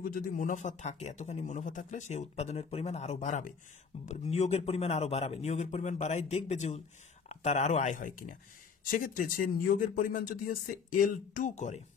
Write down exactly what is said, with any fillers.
যদি মুনাফা থাকে, এতখানি মুনাফা থাকলে সে উৎপাদনের পরিমাণ আরো বাড়াবে, নিয়োগের পরিমাণ আরো বাড়াবে, নিয়োগের পরিমাণ বাড়াই দেখবে যে তার আরো আয় হয় কিনা। সেক্ষেত্রে সে নিয়োগের পরিমাণ যদি হচ্ছে এল টু করে,